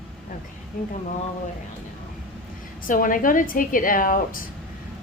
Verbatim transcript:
Okay, I think I'm all the way down now. So when I go to take it out,